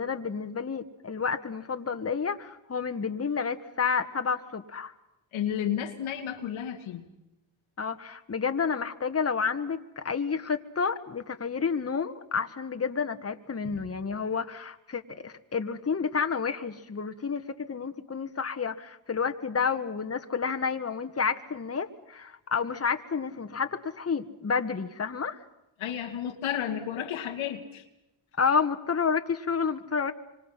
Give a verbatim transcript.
أنا بالنسبة لي الوقت المفضل ليّا هو من بالليل لغاية الساعة سبعة الصبح. اللي الناس نايمة كلها فيه. آه، بجد أنا محتاجة لو عندِك أي خطة لتغيير النوم، عشان بجد أنا تعبت منه، يعني هو ف ف الروتين بتاعنا وِحِش، والروتين الفكرة إن أنتِ تكوني صاحية في الوقت ده والناس كلها نايمة وأنتِ عكس الناس، أو مش عكس الناس، أنتِ حتى بتصحي بدري، فاهمة؟ أيوه، فمضطرة إنِّك وراكِ حاجات. آه، مضطرة وراكِ شغل، مضطرة وراكِ